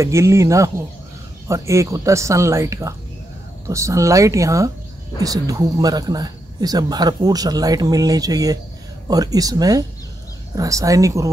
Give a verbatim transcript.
गिल्ली ना हो, और एक होता है सनलाइट का। तो सनलाइट यहाँ इसे धूप में रखना है, इसे भरपूर सनलाइट मिलनी चाहिए, और इसमें रासायनिक